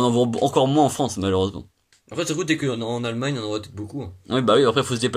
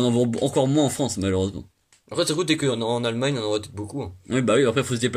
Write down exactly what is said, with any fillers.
On en vend encore moins en France, malheureusement. Après, ça coûte que en Allemagne, on en voit beaucoup. Hein. Oui, bah oui, après, faut se déplacer.